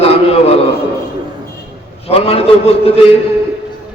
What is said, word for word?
আমিও ভালো আছি। সম্মানিত উপস্থিতি,